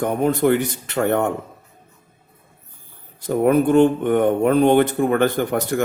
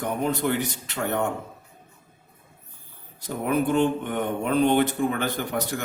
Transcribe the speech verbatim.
compound, so it is triol. So one group, uh, one OH group attached to the first